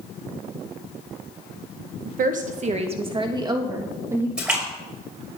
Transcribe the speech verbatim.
First series was hardly over when he...